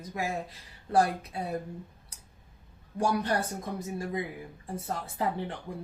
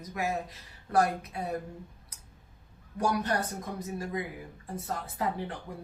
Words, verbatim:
where like um one person comes in the room and starts standing up when